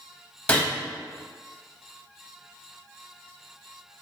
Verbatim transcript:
(no speech)